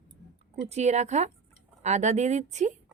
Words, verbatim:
কুচিয়ে রাখা আদা দিয়ে দিচ্ছি।